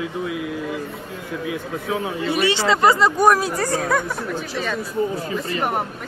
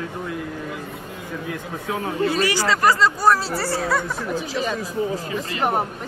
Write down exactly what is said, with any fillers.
Иду и Сергей Спасенов. И лично познакомитесь. Да. Очень приятно. Очень Спасибо приятно. вам.